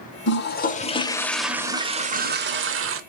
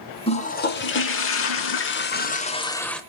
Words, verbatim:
(no speech)